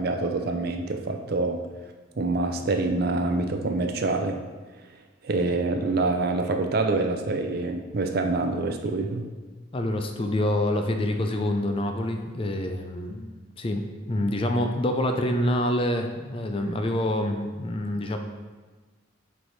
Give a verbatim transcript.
cambiato totalmente, ho fatto un master in ambito commerciale. E la, la facoltà dove, la stai, dove stai andando, dove studi? Allora, studio alla Federico secondo a Napoli. E, sì, mm, diciamo dopo la triennale eh, avevo mm, diciamo,